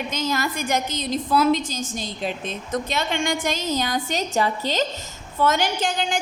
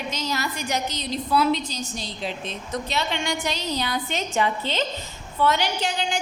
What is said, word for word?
करते हैं, यहाँ से जाके यूनिफॉर्म भी चेंज नहीं करते। तो क्या करना चाहिए, यहाँ से जाके फ़ौरन क्या करना